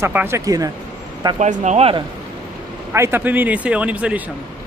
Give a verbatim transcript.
Essa parte aqui, né? Tá quase na hora. Aí Itapemirim, esse ônibus ali chama.